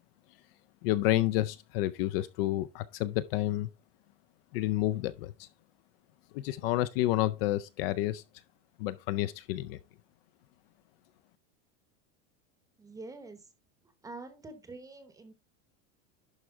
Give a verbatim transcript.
Your brain just refuses to accept the time didn't move that much, which is honestly one of the scariest but funniest feeling, I think. Yes, and the dream